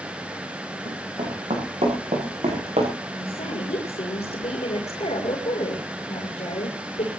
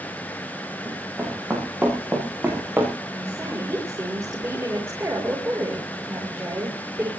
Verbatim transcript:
So he seems to be in a terrible hurry, thought Joe.